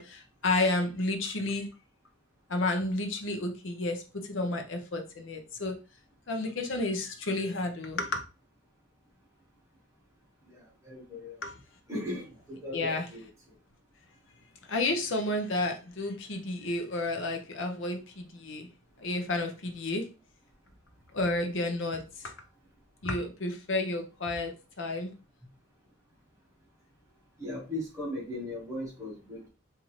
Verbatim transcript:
I am literally I'm, I'm literally okay, yes, putting all my efforts in it. So communication is truly hard though. Yeah, very, very happy. I totally Yeah. agree with you. Are you someone that do P D A or like you avoid P D A? Are you a fan of P D A or you're not? You prefer your quiet time? Yeah, please come again. Your voice was breaking.